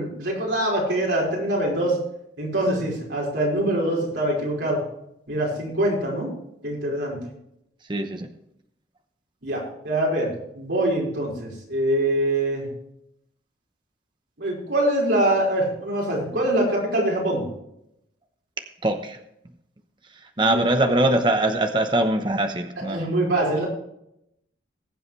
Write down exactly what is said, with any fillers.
Recordaba que era, terminaba en dos, entonces sí, hasta el número dos estaba equivocado. Mira, cincuenta, ¿no? Qué interesante. Sí, sí, sí. Ya, a ver, voy entonces. Eh, ¿cuál es la, ¿cuál es la capital de Japón? Tokio. No, pero esta pregunta está, está, está muy fácil, ¿no? Muy fácil.